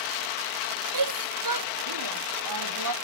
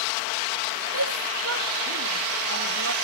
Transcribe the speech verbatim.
(no speech)